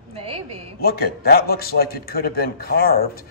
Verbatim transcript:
Maybe. Look it, that looks like it could have been carved